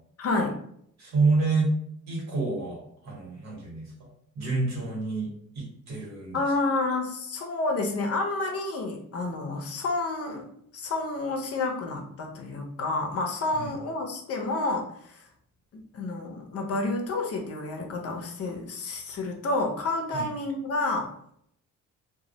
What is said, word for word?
はい。それ以降は、あの、なんていうんですか。順調にいってるんですか？ああ、そうですね。あんまり、あの、損、損をしなくなったというか、まあ、損をしても、あの、まあ、バリュー投資っていうやり方をして、すると、買うタはい。イミングが、